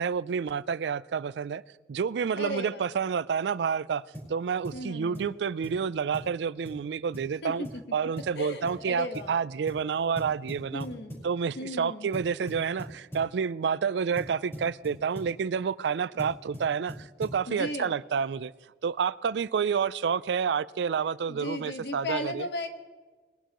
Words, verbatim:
है वो अपनी माता के हाथ का पसंद है। जो भी मतलब अरे मुझे वाह! पसंद आता है ना बाहर का, तो मैं उसकी हुँ। यूट्यूब पे वीडियो लगाकर जो अपनी मम्मी को दे देता हूँ और उनसे बोलता हूँ कि आप अरे वाह! आज ये बनाओ और आज ये बनाओ। हुँ, तो मेरे शौक की हुँ। वज़ह से जो है ना, मैं अपनी माता को जो है काफ़ी कष्ट देता हूँ, लेकिन जब वो खाना प्राप्त होता है ना, तो काफ़ी अच्छा जी। लगता है मुझे। तो आपका भी कोई और शौक है आर्ट के अलावा तो ज़रूर जी, मेरे जी, से जी। साझा पहले तो करिए। मैं